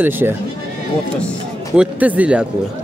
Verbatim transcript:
o'ttiz o'ttiz deyilyapti bu.